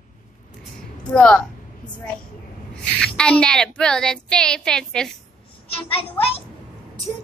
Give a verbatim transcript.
Bruh. He's right here. I'm not a bro. That's very offensive. And by the way,